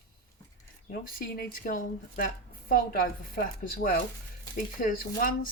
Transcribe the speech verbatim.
And obviously you need to go on that fold over flap as well, because one